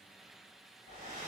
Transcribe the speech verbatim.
(no speech)